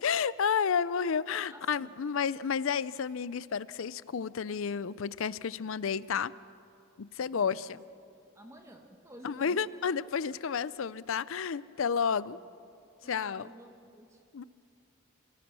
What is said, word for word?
Ai, ai, morreu. Ai, mas, mas é isso, amiga. Espero que você escuta ali o podcast que eu te mandei, tá? E que você goste. Amanhã. Hoje eu Amanhã, vou. depois a gente conversa sobre, tá? Até logo. Tchau. Boa noite.